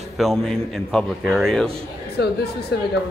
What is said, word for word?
filming in public areas. So this was in the government